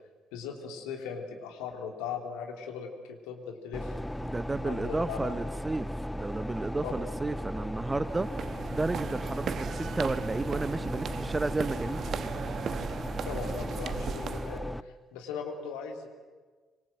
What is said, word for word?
بالذات في الصيف يعني بتبقى حر وتعب، انا عارف شغلك بتفضل تلف. ده ده بالإضافة للصيف، ده ده بالإضافة للصيف. أنا النهاردة درجة الحرارة كانت ستة وأربعين وأنا ماشي بلف في الشارع زي المجانين. اه والله العظيم. بس انا برضو عايز